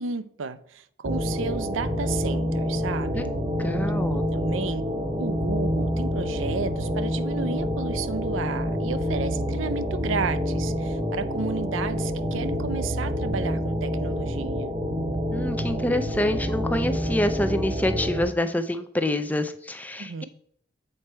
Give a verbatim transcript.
limpa com os seus data centers, sabe? E Legal. também o Google tem projetos para diminuir a poluição do ar e oferece treinamento grátis para comunidades que querem começar a trabalhar com tecnologia. Hum, que interessante, não conhecia essas iniciativas dessas empresas. Uhum.